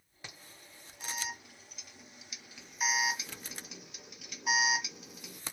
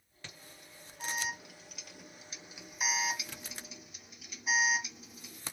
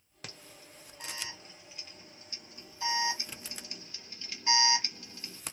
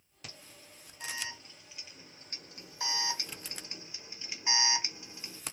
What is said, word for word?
(no speech)